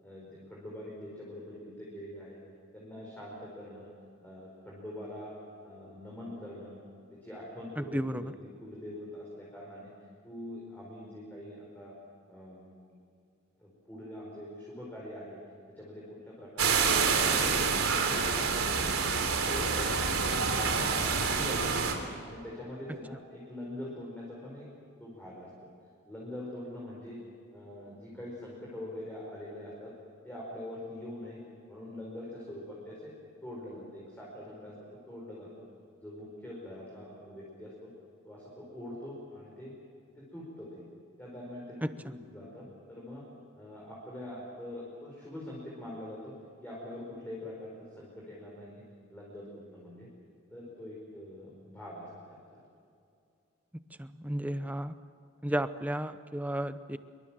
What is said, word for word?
अ, जे खंडोबाने ज्यांच्याबरोबर युद्ध केलेले आहेत, त्यांना शांत करणं, अ, खंडोबाला अ, नमन करणं, त्याची आठवण करून अगदी देणं, बरोबर. की ते कुलदैवत असल्या कारणाने तू आम्ही जे काही आता अं, पुढे आमचे शुभ कार्य आहे, त्याच्यामध्ये कुठल्या प्रकारची अडचण येऊ देणार नाही. ते सांगितलं जातं आणि त्याच्यामध्येच आहे ना, अच्छा. एक लंगर तोडण्याचा पण एक तो भाग असतो. लंगर तोडणं म्हणजे अ, जी काही संकट वगैरे आलेले असतात, ते आपल्यावरती येऊ नये म्हणून लंगरच्या स्वरूपात ते असे तोडलं जातं. एक साखळदंड असतं ते तोडलं जातं. जो मुख्य घरातला अ, व्यक्ती असतो, तो असा तो ओढतो आणि ते ते तुटतं ते. त्या दरम्यान ते अच्छा. तुटून जातं. तर मग अ, आपल्या तर तो शुभ संकेत मानला जातो, की आपल्यावर कुठल्याही प्रकारचं संकट येणार नाहीये, लंगर तुटणं म्हणजे. तर तो एक अ, भाग असतो त्यातला. अच्छा. म्हणजे हा म्हणजे आपल्या किंवा जे